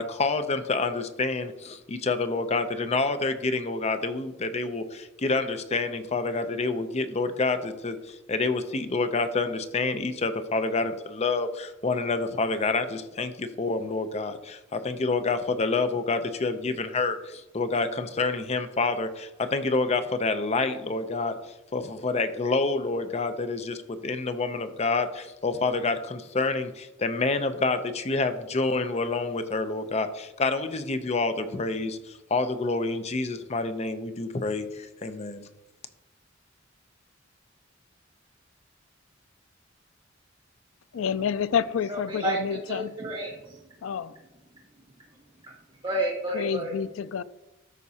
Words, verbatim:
Cause them to understand each other, Lord God, that in all they're getting, oh God, that, we, that they will get understanding, Father God, that they will get, Lord God, to, to, that they will seek, Lord God, to understand each other, Father God, and to love one another, Father God. I just thank you for them, Lord God. I thank you, Lord God, for the love, oh God, that you have given her, Lord God, concerning him, Father. I thank you, Lord God, for that light, Lord God, for, for, for that glow, Lord God, that is just within the woman of God, oh Father God, concerning the man of God that you have joined along with her, Lord God. God, and we just give you all the praise, all the glory. In Jesus' mighty name we do pray. Amen. Amen. Let us pray so for Brother like Milton. Oh. Go ahead, go ahead, praise go ahead. be to God.